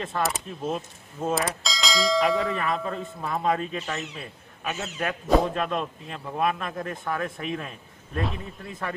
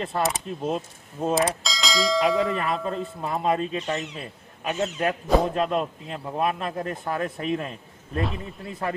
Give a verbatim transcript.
के साथ की बहुत वो है कि अगर यहाँ पर इस महामारी के टाइम में अगर डेथ बहुत ज़्यादा होती है, भगवान ना करे सारे सही रहें, लेकिन इतनी सारी